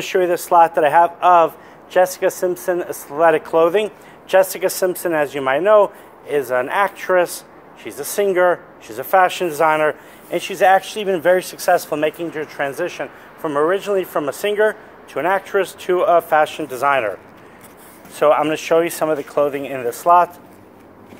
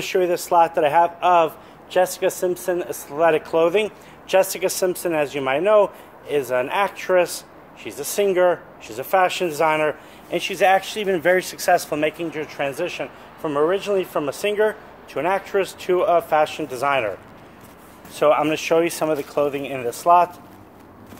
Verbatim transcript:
Show you the slot that I have of Jessica Simpson athletic clothing. Jessica Simpson, as you might know, is an actress, she's a singer, she's a fashion designer, and she's actually been very successful making her transition from originally from a singer to an actress to a fashion designer. So I'm going to show you some of the clothing in this slot.